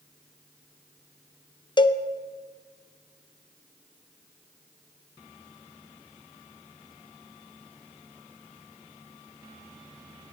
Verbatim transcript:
(no speech)